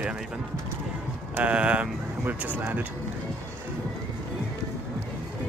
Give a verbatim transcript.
p m even, um, and we've just landed.